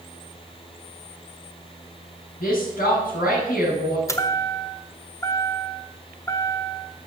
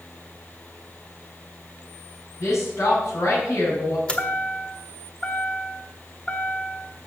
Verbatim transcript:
This stops right here, boy.